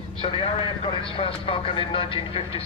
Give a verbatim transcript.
So the R A F got its first Falcon in nineteen fifty-six.